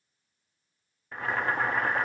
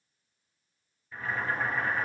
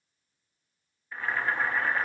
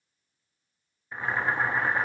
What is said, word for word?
(no speech)